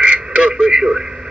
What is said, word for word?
Что случилось?